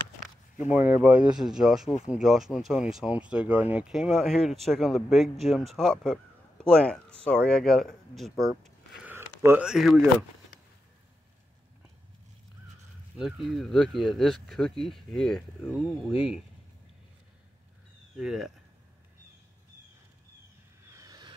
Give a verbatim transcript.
Good morning, everybody. This is Joshua from Joshua and Tony's Homestead Gardening. I came out here to check on the Big Jim's hot pepper plant. Sorry, I got it, just burped. But here we go. Looky, looky at this cookie here. Ooh wee. Look at that.